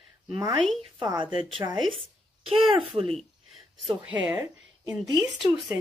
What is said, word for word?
My father drives carefully. So here in these two sentences,